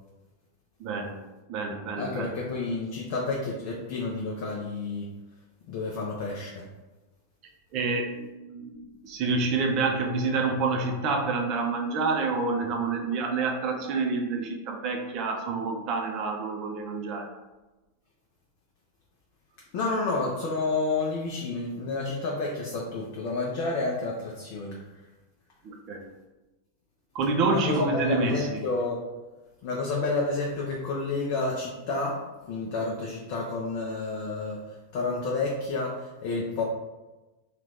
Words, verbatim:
Bene, bene, bene, Anche perché bene. poi in città vecchie è pieno di locali dove fanno pesce. E si riuscirebbe anche a visitare un po' la città per andare a mangiare o diciamo, le, le- le attrazioni di, di città vecchia sono lontane da dove vorrei mangiare? No, no, no, sono lì vicino, nella città vecchia sta tutto, da mangiare e anche attrazioni. Ok. Con i Una dolci cosa come siete bella, ad messi? esempio, una cosa bella, ad esempio, che collega la città, quindi Taranto città con eh, Taranto Vecchia, è il